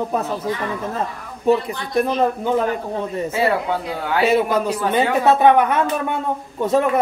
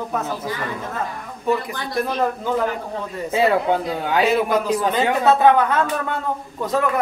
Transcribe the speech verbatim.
No pasa absolutamente nada, porque si usted no la, no la ve con ojos de deseo, pero cuando, hay pero cuando su mente está trabajando, hermano, con solo que